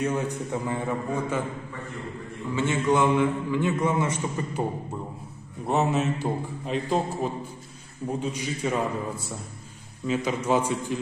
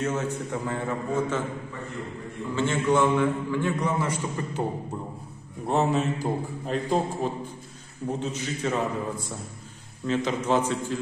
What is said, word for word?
делать, это моя работа. Мне главное, мне главное, чтобы итог был. Главное итог. А итог, вот, будут жить и радоваться. Метр двадцать